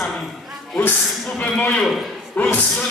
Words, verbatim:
O Senhor é meu, o Senhor